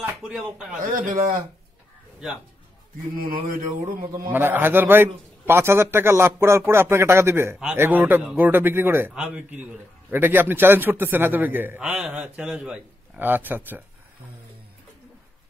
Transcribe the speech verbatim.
মানে হায়দার ভাই পাঁচ হাজার টাকা লাভ করার পরে আপনাকে টাকা দিবে এই গরুটা গরুটা বিক্রি করে? হ্যাঁ বিক্রি করে। এটা কি আপনি চ্যালেঞ্জ করতেছেন হায়দার ভাইকে? হ্যাঁ হ্যাঁ চ্যালেঞ্জ ভাই। আচ্ছা আচ্ছা